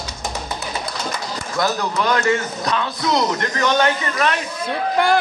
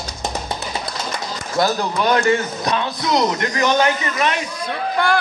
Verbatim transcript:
Well, the word is Dhansu. Did we all like it, right? Super!